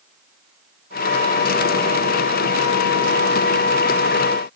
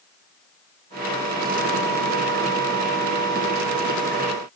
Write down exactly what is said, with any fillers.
(no speech)